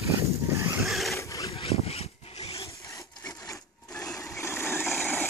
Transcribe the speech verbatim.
(no speech)